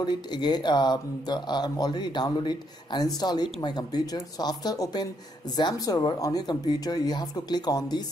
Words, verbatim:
it again. Um, the, I'm already downloaded and install it to my computer. So after open XAMPP server on your computer, you have to click on this